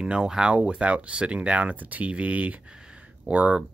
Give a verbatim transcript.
know how without sitting down at the T V or